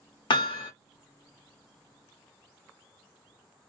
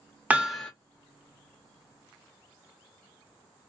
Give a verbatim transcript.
(no speech)